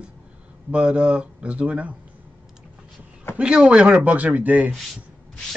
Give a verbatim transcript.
But uh, let's do it now. We give away a hundred bucks every day.